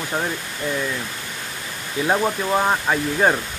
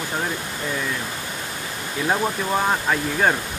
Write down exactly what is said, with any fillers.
Vamos a ver, eh, el agua que va a llegar